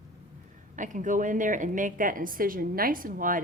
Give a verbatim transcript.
I can go in there and make that incision nice and wide